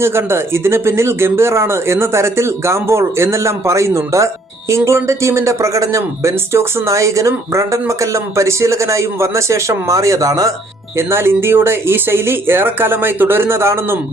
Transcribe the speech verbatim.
കണ്ട് ഇതിന് പിന്നിൽ ഗംഭീറാണ് എന്ന തരത്തിൽ ഗാംബോൾ എന്നെല്ലാം പറയുന്നുണ്ട്. ഇംഗ്ലണ്ട് ടീമിന്റെ പ്രകടനം ബെൻ സ്റ്റോക്സ് നായകനും ബ്രണ്ടൻ മക്കല്ലം പരിശീലകനായും വന്ന ശേഷം മാറിയതാണ്. എന്നാൽ ഇന്ത്യയുടെ ഈ ശൈലി ഏറെക്കാലമായി തുടരുന്നതാണെന്നും